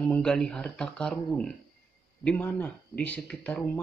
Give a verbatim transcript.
menggali harta karun. Di mana? Di sekitar rumah.